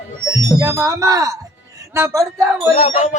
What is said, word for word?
என் மாமா நான் படுத்தா ஒரு